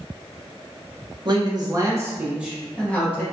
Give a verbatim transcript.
Lincoln's last speech and how to